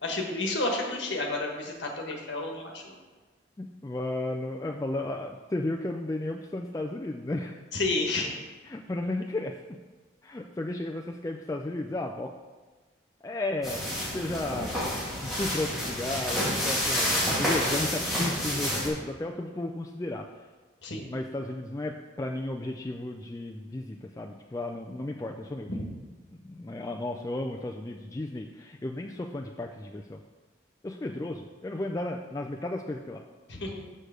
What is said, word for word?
Acho isso eu acho clichê, agora visitar a Torre Eiffel eu não acho. Mano, eu falo, ah, você viu que eu não dei nem a opção dos Estados Unidos, né? Sim. Mas não me interessa. Só que chega e você quer ir para os Estados Unidos? Ah, bom. É, você já fui para outro lugar, eu já fiz meus gostos, até o que eu vou considerar. Sim. Mas os Estados Unidos não é pra mim objetivo de visita, sabe? Tipo, ah, não, não me importa, eu sou neutro. Ah, nossa, eu amo os Estados Unidos, Disney. Eu nem sou fã de parque de diversão. Eu sou medroso, eu não vou andar nas metades das coisas que lá.